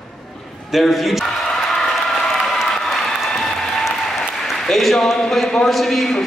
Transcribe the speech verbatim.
Their future. Ajon played varsity for